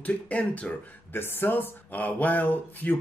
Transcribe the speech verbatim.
to enter the cells uh, while few